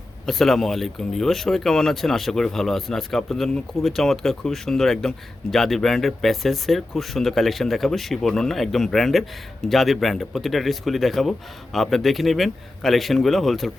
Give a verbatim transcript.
আসসালামু আলাইকুম ভিউয়ার্স, সবাই কেমন আছেন? আশা করি ভালো আছেন। আজকে আপনাদের জন্য খুবই চমৎকার, খুবই সুন্দর একদম জাদি ব্র্যান্ডের প্যাসেজের খুব সুন্দর কালেকশন দেখাবো। শিফন ওড়না একদম ব্র্যান্ডের, জাদি ব্র্যান্ডের প্রতিটা ড্রেসগুলি দেখাবো। আপনারা দেখে নেবেন কালেকশনগুলো হোলসেল